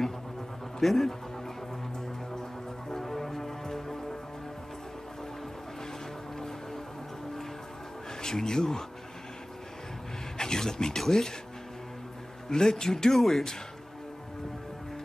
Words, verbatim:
Bennett? You knew? And you let me do it? Let you do it?